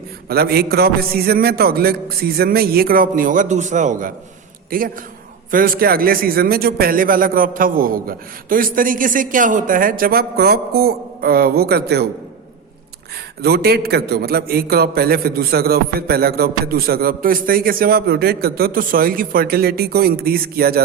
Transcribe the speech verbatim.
मतलब एक क्रॉप इस सीजन में तो अगले सीजन में ये क्रॉप नहीं होगा, दूसरा होगा, ठीक है, फिर उसके अगले सीजन में जो पहले वाला क्रॉप था वो होगा। तो इस तरीके से क्या होता है, जब आप क्रॉप को वो करते हो, रोटेट करते हो, मतलब एक क्रॉप पहले फिर दूसरा क्रॉप फिर पहला क्रॉप फिर दूसरा क्रॉप, तो इस तरीके से जब आप रोटेट करते हो तो सॉइल की फर्टिलिटी को इंक्रीज किया जाता है।